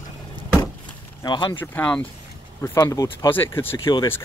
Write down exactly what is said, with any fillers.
Now a one hundred pound refundable deposit could secure this